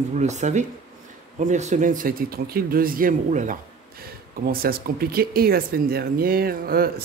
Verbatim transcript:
Vous le savez, première semaine, ça a été tranquille. Deuxième, oulala, commençait à se compliquer. Et la semaine dernière, euh,